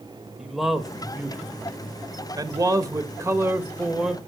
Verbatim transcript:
He loved beauty, and was with color, form,